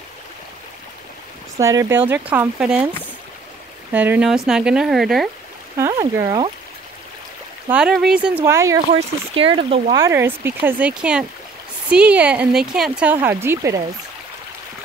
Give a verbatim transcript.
Just let her build her confidence. Let her know it's not going to hurt her. Huh, girl? A lot of reasons why your horse is scared of the water is because they can't see it and they can't tell how deep it is.